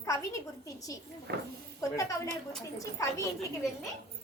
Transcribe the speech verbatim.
కవిని గుర్తించి కొత్త కవిని గుర్తించి కవి ఇంటికి వెళ్ళి